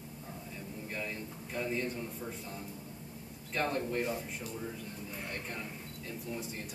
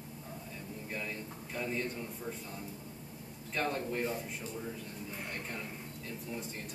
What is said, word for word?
Uh, and when we got in, got in the end zone the first time, it's kind of like a weight off your shoulders, and uh, it kind of influenced the entire